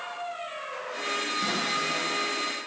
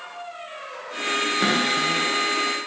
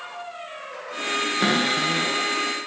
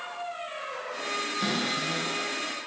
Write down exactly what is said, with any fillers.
(no speech)